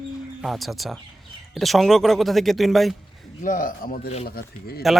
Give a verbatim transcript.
আচ্ছা আচ্ছা, এটা সংগ্রহ করা কোথা থেকে তুইন ভাই? আমাদের এলাকা থেকে।